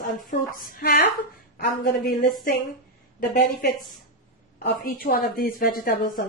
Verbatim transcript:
and fruits have. I'm going to be listing the benefits of each one of these vegetables